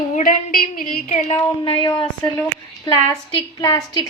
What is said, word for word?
చూడండి మిల్క్ ఎలా ఉన్నాయో అసలు ప్లాస్టిక్ ప్లాస్టిక్